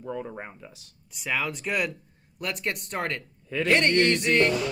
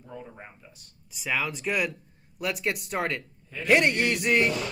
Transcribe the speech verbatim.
world around us. Sounds good. Let's get started. Hit, Hit it easy. easy.